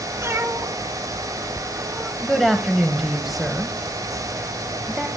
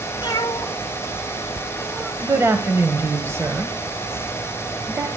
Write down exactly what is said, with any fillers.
Good afternoon to you, sir. That